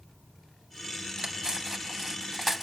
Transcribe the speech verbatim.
(no speech)